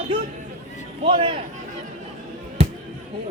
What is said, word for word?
뭐래?